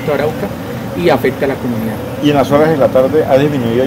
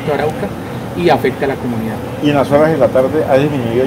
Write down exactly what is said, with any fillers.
Arauca y afecta a la comunidad. ¿Y en las horas de la tarde ha disminuido